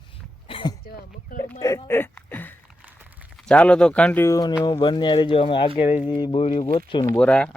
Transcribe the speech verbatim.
ચાલો તો કન્ટિન્યુ બન્યા રહેજો. અમે આગે રહી બોરી ગોતશું ને બોરા